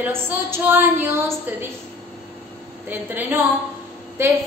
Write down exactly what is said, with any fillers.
De los ocho años te, te entrenó, te